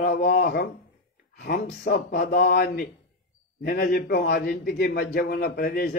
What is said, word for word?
ప్రవాహం హంస పదాన్ని నిన్న చెప్పాం. ఆ రెంటికి మధ్య ఉన్న ప్రదేశం